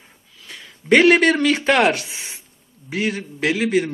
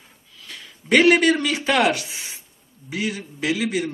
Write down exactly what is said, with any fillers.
Belli bir miktar bir belli bir